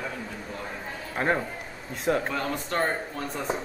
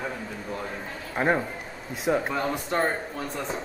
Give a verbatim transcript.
I haven't been vlogging. I know. You suck. But I'm gonna start once I